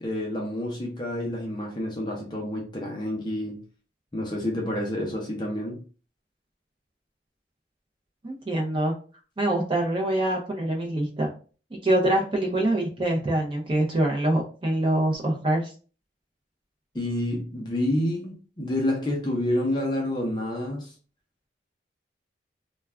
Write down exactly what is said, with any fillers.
eh, la música y las imágenes son así todo muy tranqui. No sé si te parece eso así también. Entiendo. Me gusta, le voy a poner en mi lista. ¿Y qué otras películas viste este año que estuvieron en los, en los Oscars? Y vi de las que estuvieron galardonadas,